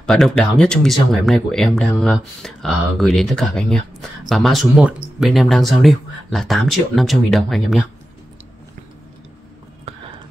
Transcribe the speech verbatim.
và độc đáo nhất trong video ngày hôm nay của em đang uh, gửi đến tất cả các anh em. Và mã số một bên em đang giao lưu là tám triệu năm trăm nghìn đồng anh em nhé.